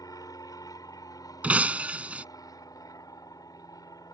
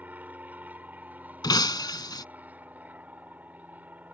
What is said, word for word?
(no speech)